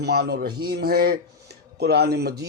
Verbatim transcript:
रहमान और रहीम है। कुरान मजीद